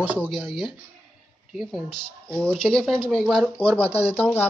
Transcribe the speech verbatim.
हो गया ये, ठीक है फ्रेंड्स। और चलिए फ्रेंड्स मैं एक बार और बता देता हूँ